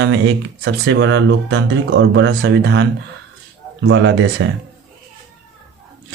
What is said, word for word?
में एक सबसे बड़ा लोकतांत्रिक और बड़ा संविधान वाला देश है।